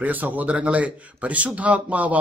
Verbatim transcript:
പ്രിയ സഹോദരങ്ങളെ, പരിശുദ്ധാത്മാവ്